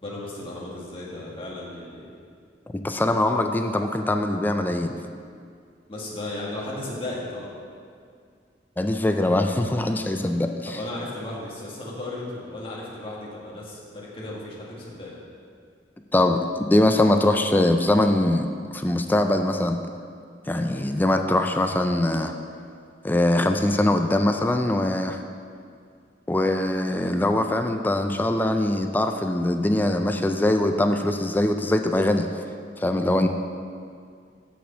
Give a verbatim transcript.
فانا بس الاهرامات ازاي ده فعلا يعني. انت السنة من عمرك دي انت ممكن تعمل بيها ملايين. بس ده يعني لو حد صدقني طبعا. ما دي الفكرة بقى. محدش هيصدق. طب انا عرفت لوحدي بس بس انا قريت وانا عرفت لوحدي، طب الناس تاني كده مفيش حد مصدقني. طب ليه مثلا ما تروحش في زمن في المستقبل مثلا؟ يعني ليه ما تروحش مثلا آه، خمسين سنة قدام مثلا و... واللي هو فاهم انت ان شاء الله يعني تعرف الدنيا ماشية ازاي وتعمل فلوس ازاي وازاي تبقى غني. فاهم اللي هو